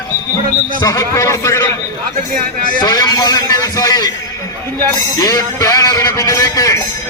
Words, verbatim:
സഹപ്രവർത്തകരും സ്വയം വളണ്ടിയേഴ്സായി ഈ ബാനറിന് പിന്നിലേക്ക്